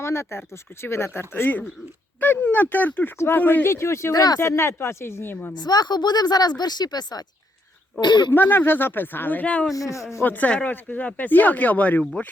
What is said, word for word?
А на тертушку, чи ви на тертушку? Та на тертушку. Свахо, коли... йдіть усі в інтернет вас і знімемо. Свахо, будемо зараз борщі писати. О, мене вже записали. Вже вони Оце. Записали. Як я варю борщ?